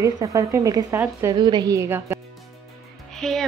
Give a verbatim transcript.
इस सफ़र पे मेरे साथ ज़रूर रहिएगा। हे